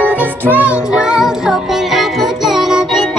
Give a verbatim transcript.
this strange world, hoping I could learn a bit